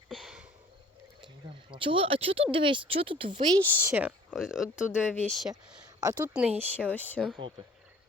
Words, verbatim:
Чого, а чого тут, дивись, чого тут вище, от туди вище, а тут нижче ось. Окопи.